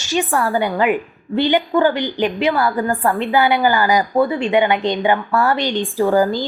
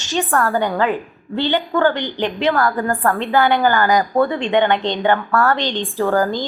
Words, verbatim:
ഭക്ഷ്യസാധനങ്ങൾ വിലക്കുറവിൽ ലഭ്യമാകുന്ന സംവിധാനങ്ങളാണ് പൊതുവിതരണ കേന്ദ്രം, മാവേലി സ്റ്റോർ,